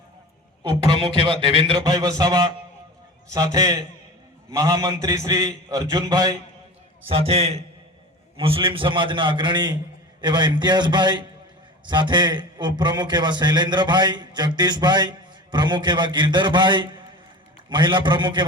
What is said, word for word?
ઉપપ્રમુખ એવા દેવેન્દ્રભાઈ વસાવા, સાથે મહામંત્રી શ્રી અર્જુનભાઈ, સાથે મુસ્લિમ સમાજના અગ્રણી એવા ઇમ્તિયાઝભાઈ, સાથે ઉપપ્રમુખ એવા શૈલેન્દ્રભાઈ, જગદીશભાઈ, પ્રમુખ એવા ગિરધરભાઈ, મહિલા પ્રમુખ